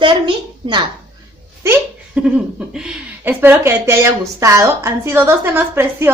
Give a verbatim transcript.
terminar. ¿Sí? Espero que te haya gustado. Han sido dos temas preciosos.